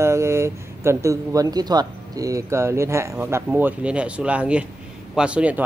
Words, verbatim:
cần tư vấn kỹ thuật thì liên hệ hoặc đặt mua thì liên hệ Solar Hưng Yên qua số điện thoại